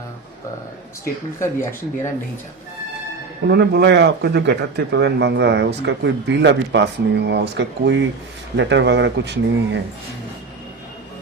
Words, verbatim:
Statement का reaction देना नहीं चाहता। उन्होंने बोला है आपका जो गठाध्याय प्रदान मांग रहा है उसका कोई बिल अभी पास नहीं हुआ, उसका कोई लेटर वगैरह कुछ नहीं है।